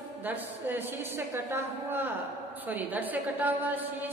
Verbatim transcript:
दस शीश से कटा हुआ सॉरी दस से कटा हुआ शीश